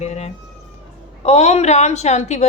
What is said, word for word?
ओम Ram शांति।